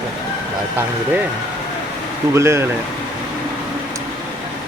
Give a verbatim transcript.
หลายตังค์อยู่เด้ดูเบลอเลย